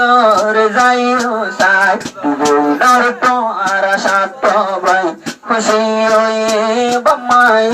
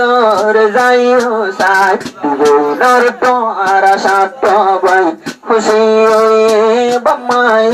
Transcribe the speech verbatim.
রে যাইও সাই বইলার তো আর সাত ভাই খুশি হয়ে বাম্মাই